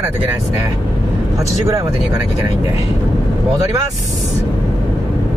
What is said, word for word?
ないといけないですね。はちじぐらいまでに行かなきゃいけないんで戻ります。